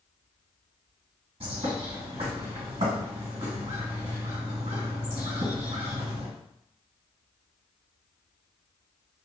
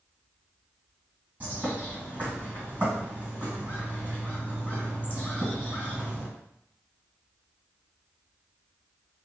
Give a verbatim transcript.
(no speech)